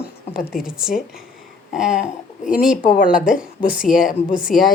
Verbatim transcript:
അപ്പോൾ തിരിച്ച് ഇനിയിപ്പോൾ ഉള്ളത് ബുസിയ ബുസിയ